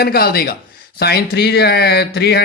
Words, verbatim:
निकाल देगा। Sine three three